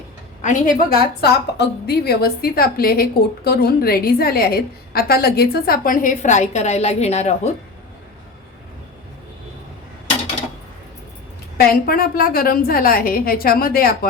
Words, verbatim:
आणि हे बघा चाप अगदी व्यवस्थित आपले हे कोट करून रेडी झाले आहेत। आता लगेचच आपण हे फ्राय करायला घेणार आहोत। पॅन पण आपला गरम झाला आहे, ह्याच्यामध्ये आपण